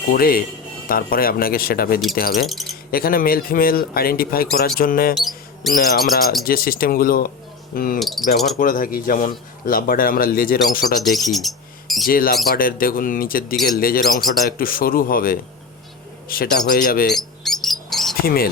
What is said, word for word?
করে তারপরে আপনাকে সেটআপে দিতে হবে। এখানে মেল ফিমেল আইডেন্টিফাই করার জন্যে আমরা যে সিস্টেমগুলো ব্যবহার করে থাকি, যেমন লাভবার্ডের আমরা লেজের অংশটা দেখি, যে লাভবার্ডের দেখুন নিচের দিকে লেজের অংশটা একটু সরু হবে সেটা হয়ে যাবে ফিমেল।